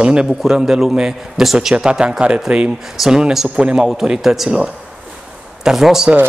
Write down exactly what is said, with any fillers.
să nu ne bucurăm de lume, de societatea în care trăim, să nu ne supunem autorităților. Dar vreau să